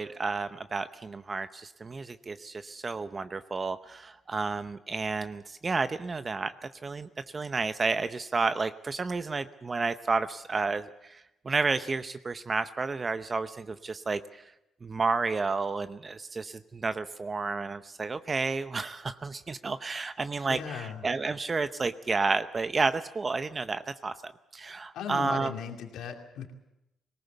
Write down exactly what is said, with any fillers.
um, about Kingdom Hearts. Just the music is just so wonderful. Um, and yeah, I didn't know that. That's really that's really nice. I, I just thought like for some reason I when I thought of s- uh, whenever I hear Super Smash Brothers, I just always think of just like Mario, and it's just another form. And I'm just like, okay, well, you know, I mean, like Yeah. I'm, I'm sure it's like yeah, but yeah, that's cool. I didn't know that. That's awesome. I don't know why they Um, named it that.